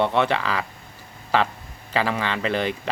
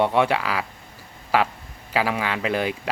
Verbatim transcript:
ก็จะอาจตัดการทำงานไปเลย